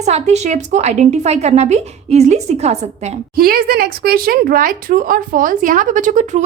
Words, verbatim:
साथ ही शेप्स को आइडेंटिफाई करना भी इजिली सिखा सकते हैं। Here is the next question, right true और फॉल्स। यहाँ पे बच्चों को ट्रू